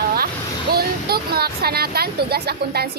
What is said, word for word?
untuk melaksanakan tugas akuntansi